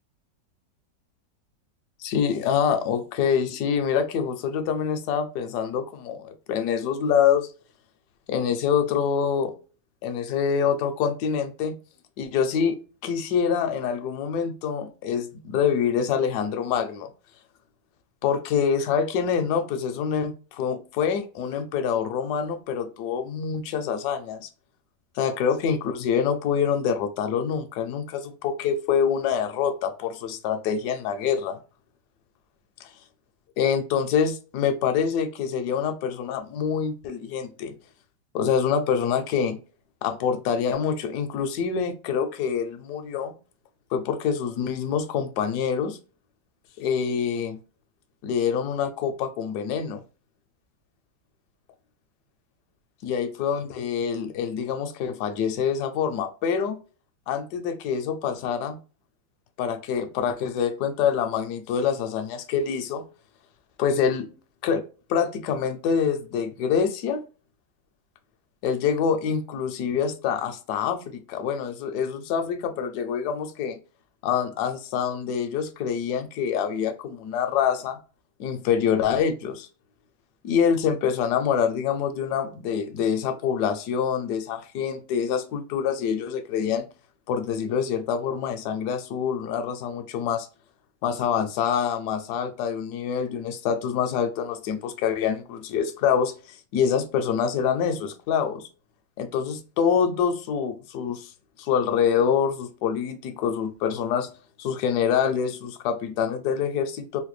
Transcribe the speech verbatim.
Sí, ah, ok, sí, mira que justo yo también estaba pensando como en esos lados, en ese otro, en ese otro continente, y yo sí quisiera en algún momento es revivir ese Alejandro Magno, porque ¿sabe quién es? No, pues es un, em- fue, fue un emperador romano, pero tuvo muchas hazañas. O sea, creo que inclusive no pudieron derrotarlo nunca, nunca supo que fue una derrota por su estrategia en la guerra. Entonces, me parece que sería una persona muy inteligente. O sea, es una persona que aportaría mucho. Inclusive creo que él murió fue porque sus mismos compañeros eh, le dieron una copa con veneno. Y ahí fue donde él, él, digamos que fallece de esa forma. Pero antes de que eso pasara, para que, para que se dé cuenta de la magnitud de las hazañas que él hizo, pues él cre- prácticamente desde Grecia, él llegó inclusive hasta, hasta África. Bueno, eso, eso es África, pero llegó, digamos que a- hasta donde ellos creían que había como una raza inferior a ellos. Y él se empezó a enamorar, digamos, de una, de, de esa población, de esa gente, de esas culturas, y ellos se creían, por decirlo de cierta forma, de sangre azul, una raza mucho más, más avanzada, más alta, de un nivel, de un estatus más alto en los tiempos que habían inclusive esclavos, y esas personas eran eso, esclavos. Entonces todo su, sus, su alrededor, sus políticos, sus personas, sus generales, sus capitanes del ejército,